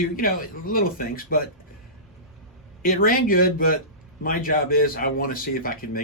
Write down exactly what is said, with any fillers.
You know, little things, but it ran good, but my job is I want to see if I can make